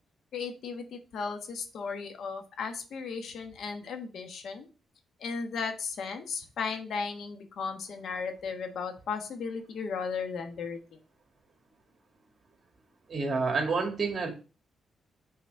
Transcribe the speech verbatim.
Creativity tells a story of aspiration and ambition. In that sense, fine dining becomes a narrative about possibility rather than the routine. Yeah, and one thing I